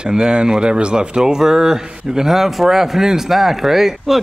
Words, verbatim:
And then whatever's left over, you can have for afternoon snack, right? Look.